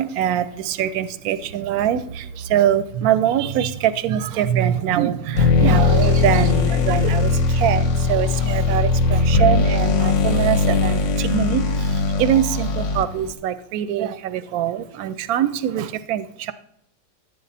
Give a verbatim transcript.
at this certain stage in life. So my love for sketching is different now now than when I was a kid. So it's more about expression and mindfulness and then technique. Even simple hobbies like reading have evolved. I'm drawn to a different